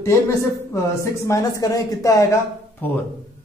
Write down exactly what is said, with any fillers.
Ten में से six minus करेंगे कितना आएगा, फोर।